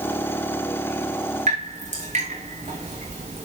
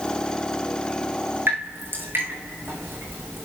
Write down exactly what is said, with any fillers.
(no speech)